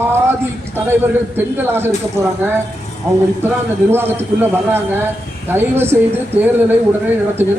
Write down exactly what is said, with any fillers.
ஆதி தலைவர்கள் பெண்களாக இருக்க போறாங்க. அவங்க இப்பதான் அந்த நிர்வாகத்துக்குள்ள வர்றாங்க. தயவு செய்து தேர்தலை உடனே நடத்துங்க.